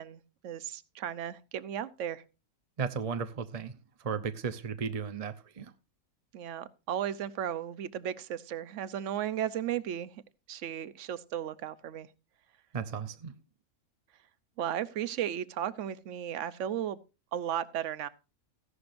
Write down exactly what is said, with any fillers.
and is trying to get me out there. That's a wonderful thing for a big sister to be doing that for you. Yeah, always and forever will be the big sister. As annoying as it may be, she she'll still look out for me. That's awesome. Well, I appreciate you talking with me. I feel a little a lot better now.